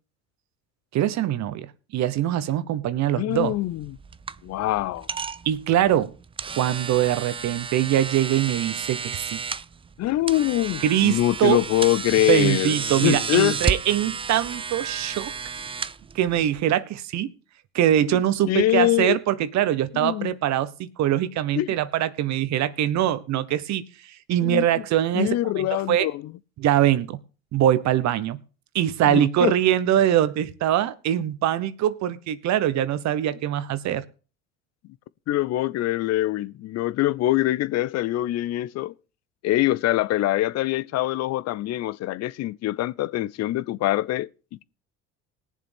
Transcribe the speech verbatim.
¿Quieres ser mi novia? Y así nos hacemos compañía los mm, dos. Wow. Y claro, cuando de repente ella llega y me dice que sí. Mm, Cristo no te lo puedo creer. Bendito. Mira, entré en tanto shock que me dijera que sí, que de hecho no supe qué hacer, porque claro, yo estaba preparado psicológicamente, era para que me dijera que no, no que sí. Y mi reacción en ese momento fue, ya vengo, voy para el baño. Y salí corriendo de donde estaba en pánico porque, claro, ya no sabía qué más hacer. No te lo puedo creer, Lewin. No te lo puedo creer que te haya salido bien eso. Ey, o sea, la pelada ya te había echado el ojo también. ¿O será que sintió tanta tensión de tu parte? Y